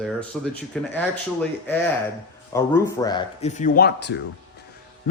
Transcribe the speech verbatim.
there so that you can actually add a roof rack if you want to.